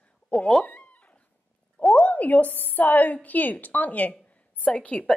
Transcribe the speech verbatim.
Or, oh, you're so cute, aren't you? So cute. But